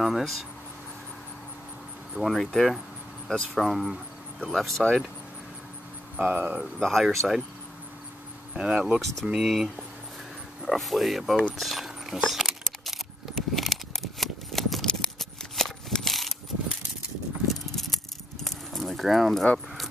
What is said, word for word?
on this. The one right there, that's from the left side, uh, the higher side, and that looks to me roughly about, let's see, from the ground up,